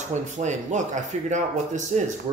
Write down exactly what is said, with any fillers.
twin flame. Look, I figured out what this is. We're